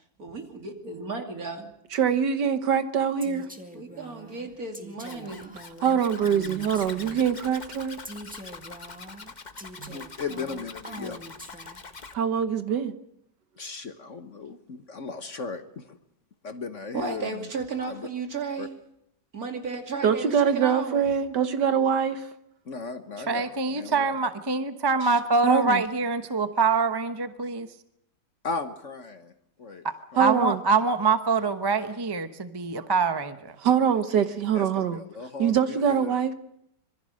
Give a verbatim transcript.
But we gonna get this money though. Trey, you getting cracked out here? D J we gonna get this D J money. Hold on, Breezy. Hold on. You getting cracked, Trey? D J Rob. D J It been a minute. Yeah. How long it's been? Shit, I don't know. I lost track. I've been out here. Why they was tricking up for you, Trey? Money back, Trey. Don't you got a girlfriend? Don't you got a wife? No, no. Trey, can you turn my can you turn my photo right here into a Power Ranger, please? I'm crying. Wait. I, I want I want my photo right here to be a Power Ranger. Hold on, sexy. Hold on, hold on. You don't you got a wife?